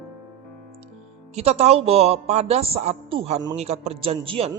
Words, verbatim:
Kita tahu bahwa pada saat Tuhan mengikat perjanjian